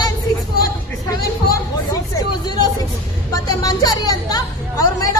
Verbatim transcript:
nine six four seven four six two zero six ಮತ್ತೆ ಮಂಜರಿ ಅಂತ ಅವ್ರ ಮೇಡಮ್